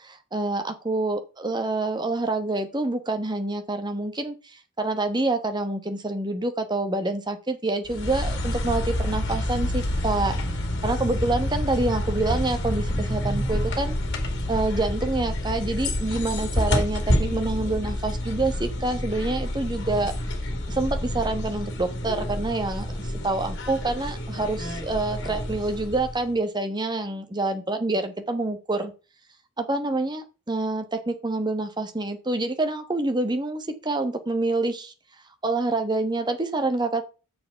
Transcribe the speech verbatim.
Eee, aku, eee, olahraga itu bukan hanya karena mungkin karena tadi ya, karena mungkin sering duduk atau badan sakit ya, juga untuk melatih pernafasan sih, Kak. Karena kebetulan kan tadi yang aku bilang ya, kondisi kesehatanku itu kan, eee, jantung ya, Kak. Jadi gimana caranya teknik mengambil nafas juga sih, Kak. Sebenarnya itu juga sempet disarankan untuk dokter karena yang setahu aku karena harus, eee, treadmill juga kan biasanya yang jalan pelan biar kita mengukur apa namanya, eee, teknik mengambil nafasnya itu. Jadi kadang aku juga bingung sih, Kak, untuk memilih olahraganya. Tapi saran Kakak